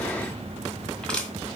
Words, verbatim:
(no speech)